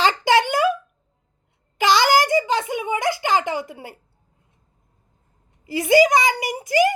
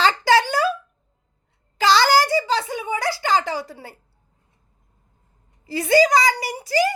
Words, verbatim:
ట్రాక్టర్లు, కాలేజీ బస్సులు కూడా స్టార్ట్ అవుతున్నాయి. విజయవాడ నుంచి